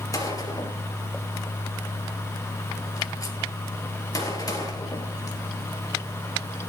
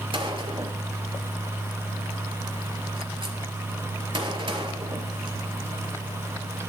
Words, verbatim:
(no speech)